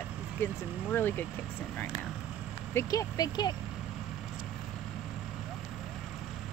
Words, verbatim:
He's getting some really good kicks in right now. Big kick, big kick.